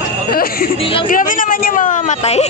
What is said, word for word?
Grabe naman yung mamamatay.